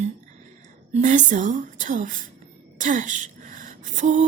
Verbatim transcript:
Mezzo, Toff, Tash, four